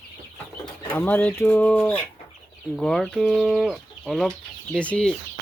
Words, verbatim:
আমাৰ এইটো গড়টো অলপ বেছি